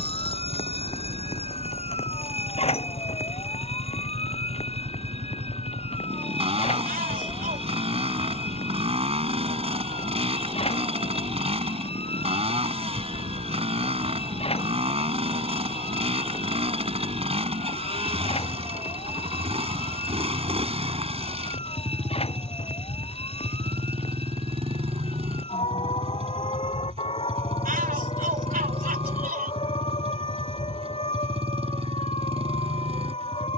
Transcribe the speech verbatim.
(no speech)